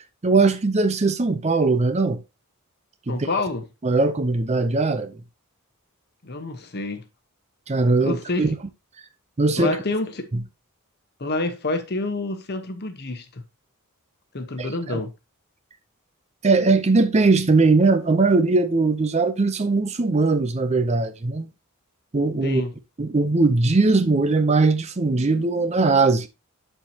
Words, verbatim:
Eu acho que deve ser São Paulo, não é não? Que São tem a Paulo? maior comunidade árabe. Eu não sei. Cara, Eu eu sei também que não, não sei lá tem um, ce- acreditar. lá em Foz tem o centro budista, centro grandão. É, é que depende também, né? A maioria do- dos árabes eles são muçulmanos, na verdade, né? O, o, Sim. o budismo ele é mais difundido na Ásia.